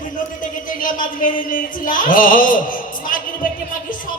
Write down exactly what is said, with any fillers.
নদী থেকে টেকলা মাছ মেরে নিয়েছিলাম। মাগির বেটে মাগির সব